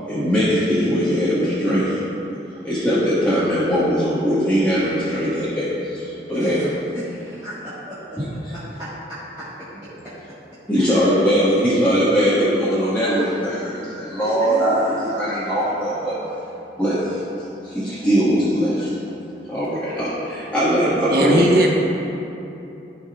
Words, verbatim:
And mentally, where he had restraint. Except that time that walk was on board, he ain't had no restraint that day. But hey, he started bad, he started bad going on that way. Lord, I ain't all about but he still was blessed. All right, I, I love him. And he didn't.